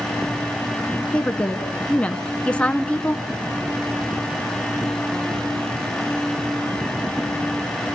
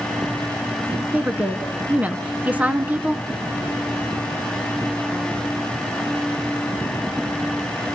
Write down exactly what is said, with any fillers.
Paper good. You know, the asylum people.